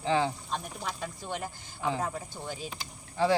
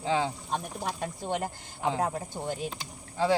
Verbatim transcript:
എന്നിട്ട് മട്ടൺ ചോല അവിടെ അവിടെ ചോര. അതെ